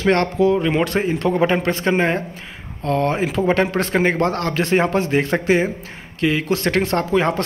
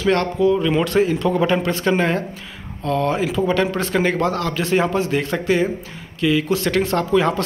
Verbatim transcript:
इसमें आपको रिमोट से इन्फो का बटन प्रेस करना है और इन्फो का बटन प्रेस करने के बाद आप जैसे यहाँ पर देख सकते हैं कि कुछ सेटिंग्स आपको यहाँ पर